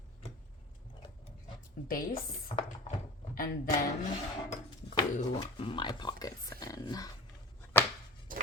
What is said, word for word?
base and then glue my pockets in.